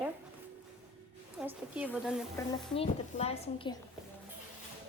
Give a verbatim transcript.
Ось такі водонепроникні, теплесенькі.